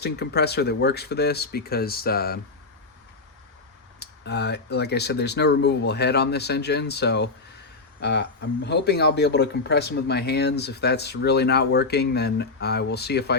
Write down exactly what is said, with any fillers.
compressor that works for this because uh, uh, like I said, there's no removable head on this engine, so uh, I'm hoping I'll be able to compress them with my hands. If that's really not working, then I will see if I